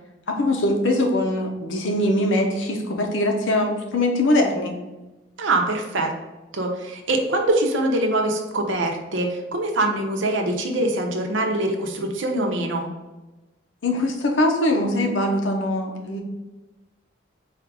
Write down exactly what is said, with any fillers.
Ha proprio sorpreso con disegni mimetici scoperti grazie a strumenti moderni. Ah, perfetto. E quando ci sono delle nuove scoperte, come fanno i musei a decidere se aggiornare le ricostruzioni o meno? In questo caso i musei valutano